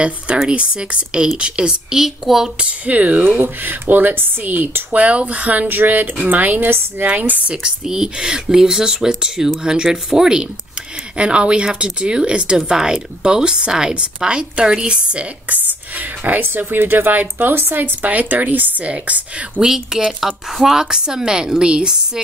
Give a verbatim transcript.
thirty-six H is equal to, well, let's see, twelve hundred minus nine sixty leaves us with two hundred forty. And all we have to do is divide both sides by thirty-six. Right? So if we would divide both sides by thirty-six, we get approximately six